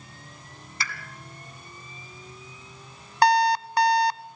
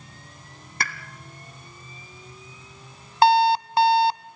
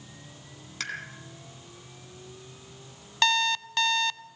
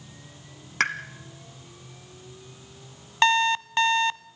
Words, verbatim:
(no speech)